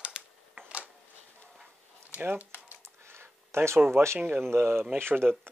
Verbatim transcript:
Yeah. Thanks for watching, and uh, make sure that